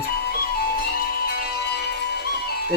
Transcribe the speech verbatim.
(no speech)